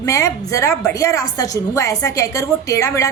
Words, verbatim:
मैं जरा बढ़िया रास्ता चुनूंगा, ऐसा कहकर वो टेढ़ा मेढ़ा